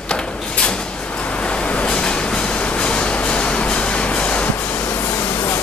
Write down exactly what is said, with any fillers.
(no speech)